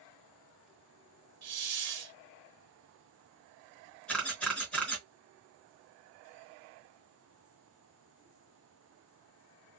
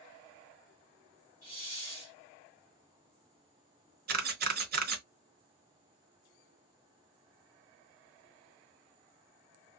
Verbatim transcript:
(no speech)